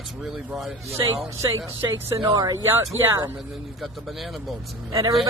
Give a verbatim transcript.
It's really brought it, you shake, know. Shake, yeah. shake Sonora. Yeah. Yep, Two yeah. of them, and then you've got the banana boats. And, and everybody.